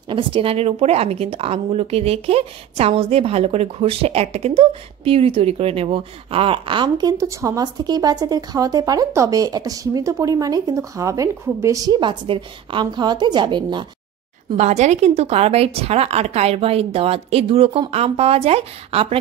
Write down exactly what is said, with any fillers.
এবার স্ট্রেনারের উপরে আমি কিন্তু আমগুলোকে রেখে চামচ দিয়ে ভালো করে ঘষে একটা কিন্তু পিউরি তৈরি করে নেব। আর আম কিন্তু ছ মাস থেকেই বাচ্চাদের খাওয়াতে পারেন, তবে একটা সীমিত পরিমাণে কিন্তু খাওয়াবেন, খুব বেশি বাচ্চাদের আম খাওয়াতে যাবেন না। বাজারে কিন্তু কার্বাইড ছাড়া আর কার্বাইড দেওয়া এই দুরকম আম পাওয়া যায়। আপনার